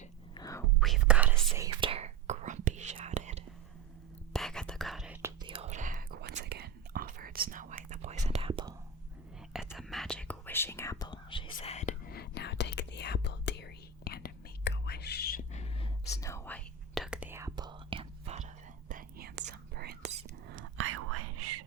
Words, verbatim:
We've gotta save her, Grumpy shouted. Back at the cottage, the old hag once again offered Snow White the poisoned apple. It's a magic wishing apple, she said. Now take the apple, dearie, and make a wish. Snow White took the apple and thought of it, the handsome prince. I wish,